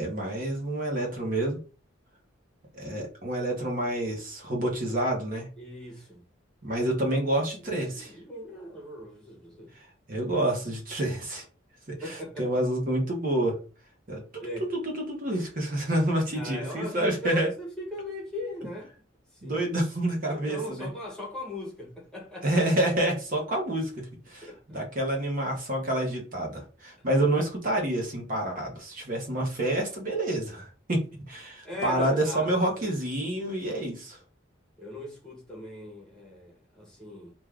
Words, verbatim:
É mais um elétron mesmo. É um elétron mais robotizado, né? Isso. Mas eu também gosto de treze. Eu gosto de treze. Tem umas músicas muito boas. É. Tu, tu, tu, tu, tu, tu, tu, fica fazendo uma batidinha assim, sabe? Você fica meio que, né? Sim. Doidão da cabeça, não, só, né? Com, só com a música. É, só com a música. Daquela animação, aquela agitada. Mas eu não escutaria assim parado. Se tivesse numa festa, beleza. É, parado é só meu rockzinho e é isso. Eu não escuto também, é, assim,